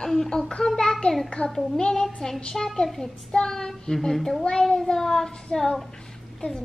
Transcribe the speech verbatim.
Um, I'll come back in a couple minutes and check if it's done, mm-hmm. if the light is off, so